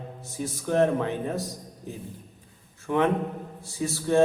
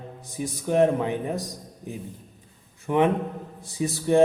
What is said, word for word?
C square minus A B সমান C square